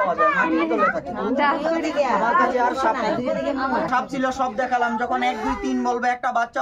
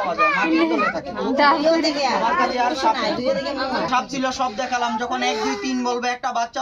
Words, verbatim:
আমার কাছে আর সাপ ছিল, সব দেখালাম। যখন এক দুই তিন বলবে একটা বাচ্চা